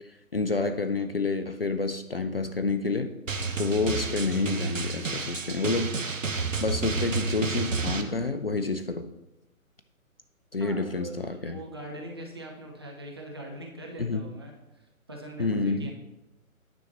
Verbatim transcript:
Enjoy करने के लिए या फिर बस टाइम पास करने के लिए, तो वो उस पर नहीं जाएंगे। ऐसा सोचते हैं वो लोग, बस सोचते हैं कि जो चीज़ काम का है वही चीज़ करो। तो ये हाँ, डिफरेंस तो आ गया वो है। गार्डनिंग जैसी आपने उठाया, मेरे ख्याल गार्डनिंग कर लेता हूँ मैं, पसंद है मुझे कि हम्म